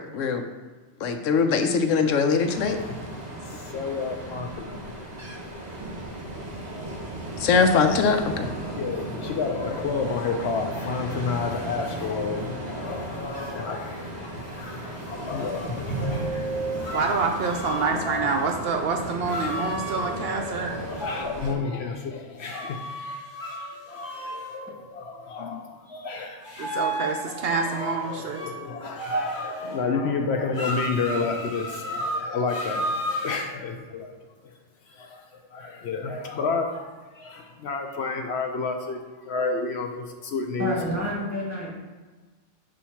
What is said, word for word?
room, like the room that you said you're gonna join later tonight? Sarah Fontaine. Sarah Fontaine? Okay. Yeah, she got a club on here called Fontaine Astro. Why do I feel so nice right now? What's the what's the moon in? Moon still in Cancer? Moon in Cancer. It's okay. This is Cancer moon shit. Now you can get back on your mean girl after this. I like that. Yeah. But alright. Alright, playing. Alright, Velocity. Alright, we on Sudanese. Alright, nine, good night.